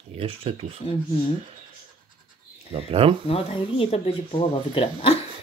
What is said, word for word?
Jeszcze tu są. Mhm. Dobra. No ta Julinie to będzie połowa wygrana.